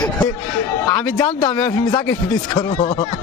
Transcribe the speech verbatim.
আমি জানতাম আমি মিজাকে মিস করবো।